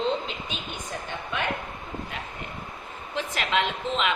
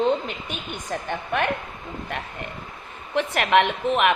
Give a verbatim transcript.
जो मिट्टी की सतह पर उगता है। कुछ सवाल को आप